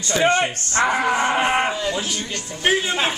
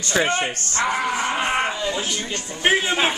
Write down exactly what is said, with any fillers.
Nutritious. Ah, what did you get to feed him the